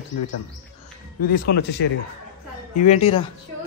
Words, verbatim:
విత్తనం ఇవి తీసుకొని వచ్చేసారు. ఇవేంటిరా?